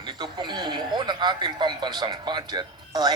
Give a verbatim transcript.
Nito pong bumuo ng ating pambansang budget